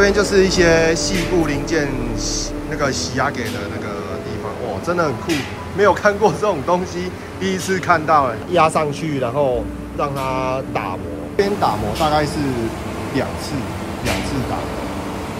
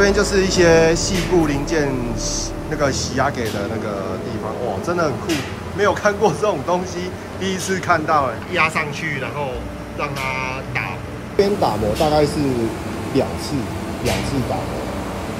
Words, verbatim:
这边就是一些细部零件那个洗压给的那个地方，哇，真的很酷，没有看过这种东西，第一次看到了，压上去然后让它打磨，这边打磨大概是两次，两次打磨。